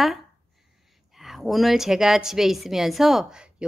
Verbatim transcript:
오늘 제가 집에 있으면서